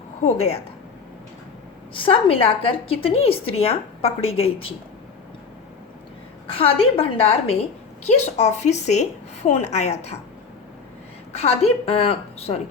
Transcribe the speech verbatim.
हो गया था। सब मिलाकर कितनी स्त्रियां पकड़ी गई थी। खादी भंडार में किस ऑफिस से फ़ोन आया था? खादी सॉरी